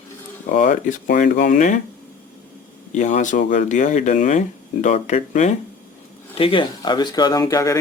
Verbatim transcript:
और इस पॉइंट को हमने यहाँ शो कर दिया हिडन में, डॉटेड में। ठीक है, अब इसके बाद हम क्या करेंगे,